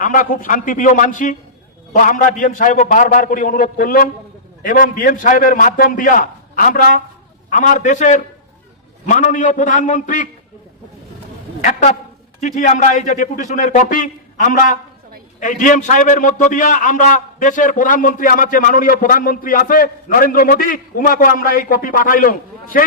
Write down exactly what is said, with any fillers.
আমরা খুব শান্তিপ্রিয় মানছি। তো আমরা ডিএম সাহেব বারবার করে অনুরোধ করলাম এবং ডিএম সাহেবের মাধ্যম দিয়া আমরা আমার দেশের মাননীয় প্রধানমন্ত্রী একটা চিঠি আমরা এই যে ডেপুটেশনের কপি আমরা এই ডিএম সাহেবের মধ্য দিয়া আমরা দেশের প্রধানমন্ত্রী আমার যে মাননীয় প্রধানমন্ত্রী আছে নরেন্দ্র মোদী উমাকে আমরা এই কপি পাঠাইলাম। সেই